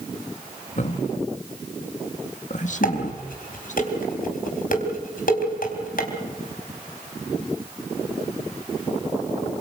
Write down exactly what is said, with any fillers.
I see.